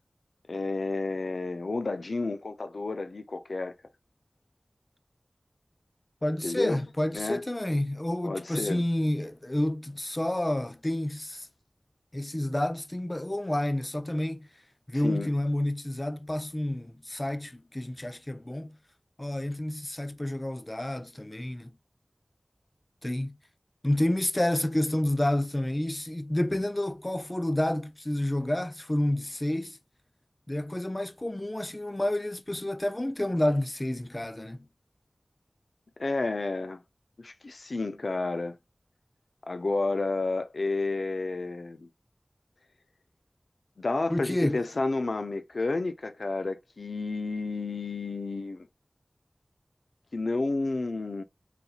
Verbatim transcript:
É, ou dadinho, um contador ali qualquer, cara. Pode Entendeu? ser, pode ser É, também. Ou pode tipo ser. assim, eu t- só tem s- esses dados tem ba- online, só também ver um que Sim. não é monetizado, passa um site que a gente acha que é bom. Ó, entra nesse site para jogar os dados também, né? Tem, não tem mistério essa questão dos dados também. E, se- dependendo qual for o dado que precisa jogar, se for um de seis, daí é a coisa mais comum, acho que a maioria das pessoas até vão ter um dado de seis em casa, né? É, acho que sim, cara. Agora, é, dá pra gente Porque pensar numa mecânica, cara, que, que não.